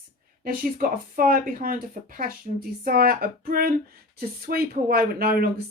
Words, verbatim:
Now she's got a fire behind her for passion, desire, a broom to sweep away what no longer